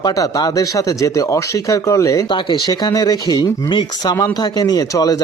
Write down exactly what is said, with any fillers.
পাটা তাদের সাথে যেতে অস্বীকার করলে তাকে সেখানে রেখেই মিক সামান্থাকে নিয়ে চলে যায়।